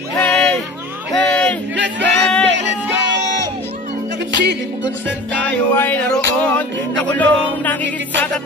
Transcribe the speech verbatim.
Hey! Hey! Let's go! Let's go! Nakasilip kung saan tayo ay naroon, nakulong, nakikisat at